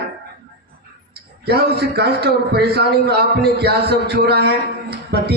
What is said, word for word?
क्या उस कष्ट और परेशानी में आपने क्या सब छोड़ा है? पति